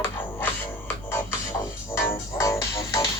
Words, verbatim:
Bye.